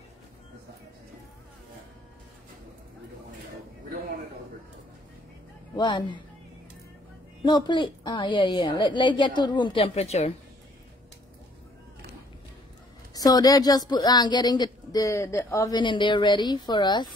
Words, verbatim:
It's not yeah. We don't want it over. We don't want it over. One. No, please. Ah, yeah, yeah. Let let's get to room temperature. So they're just put on uh, getting the, the the oven in there ready for us.